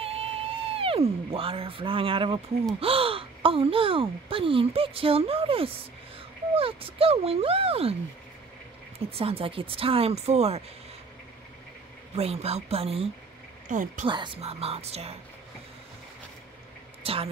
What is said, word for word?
Water flying out of a pool. Oh no, Bunny and Bigtail notice. What's going on? It sounds like it's time for Rainbow Bunny and Plasma Monster. Time